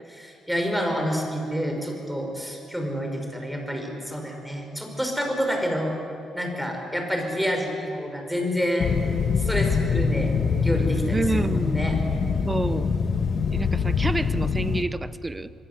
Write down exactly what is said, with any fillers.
いや、今の話聞いて、ちょっと興味湧いてきたら、やっぱりそうだよね。ちょっとしたことだけど、なんか、やっぱり切れ味いい方が全然ストレスフルで料理できたりうするもんん。ね。そう。え、なんかさ、キャベツの千切りとか作る？